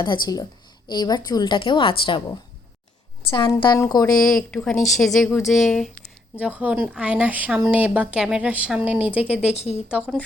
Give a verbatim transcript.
বাঁধা ছিল। এইবার চুলটাকেও আঁচড়াবো। চান টান করে একটুখানি সেজে গুজে যখন আয়নার সামনে বা ক্যামেরার সামনে নিজেকে দেখি তখন